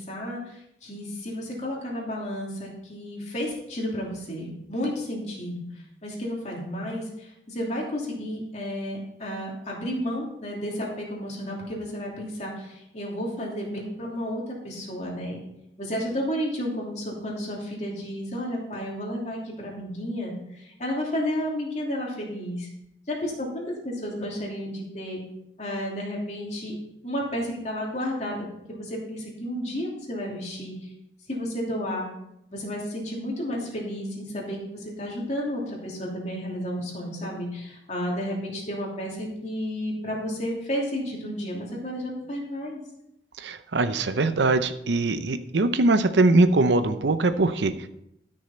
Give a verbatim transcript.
pensar que se você colocar na balança que fez sentido para você, muito sentido, mas que não faz mais, você vai conseguir, eh, a abrir mão, né, desse apego emocional, porque você vai pensar: "Eu vou fazer bem para uma outra pessoa", né. Você acha tão bonitinho como su quando sua filha diz: "Olha pai, eu vou levar aqui para amiguinha", ela vai fazer a amiguinha dela feliz. Já pensou quantas pessoas gostariam de ter, ah, de repente, uma peça que está lá guardada, porque você pensa que um dia você vai vestir, se você doar, você vai se sentir muito mais feliz em saber que você está ajudando outra pessoa também a realizar um sonho, sabe. Ah, de repente ter uma peça que para você fez sentido um dia, mas agora já não faz mais. Ah, isso é verdade. E e e o que mais até me incomoda um pouco é porque